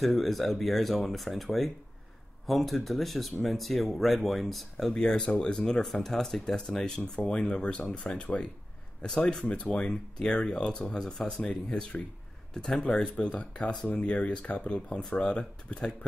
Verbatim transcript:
two is El Bierzo in the French way. Home to delicious Mencia red wines, El Bierzo is another fantastic destination for wine lovers on the French way. Aside from its wine, the area also has a fascinating history. The Templars built a castle in the area's capital, Ponferrada, to protect